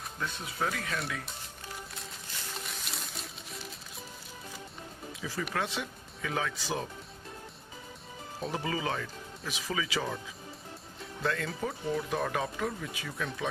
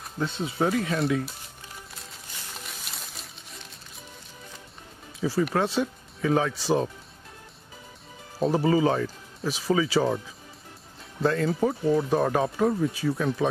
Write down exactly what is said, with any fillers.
This is very handy. If we press it, it lights up. All the blue light is fully charged. The input or the adapter which you can plug